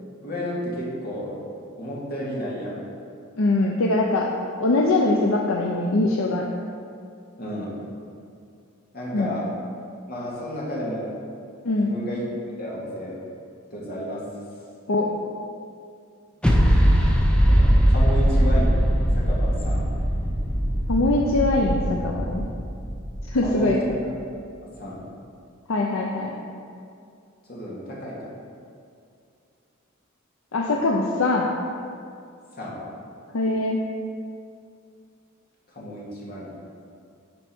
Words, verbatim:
上野って結構思ったよりないやん。うん。てか、なんか、同じような店ばっかなイメ印象がある。うん。なんうん。か、まあ、その中でもうん。自分が行ってみたいお店一つあります。お、あの、鴨一ワイン酒場さん。鴨一ワイン酒場ね。すごい。鴨居酒場さん。はいはいはい。ちょっとでも高いかな。あ、酒場さん。さん。へえ。鴨一ワイン。